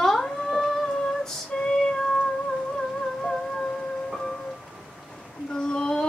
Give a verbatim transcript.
Gloria.